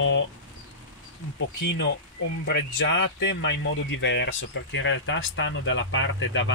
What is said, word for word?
un pochino ombreggiate ma in modo diverso, perché in realtà stanno dalla parte davanti